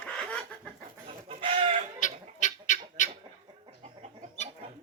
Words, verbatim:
(no speech)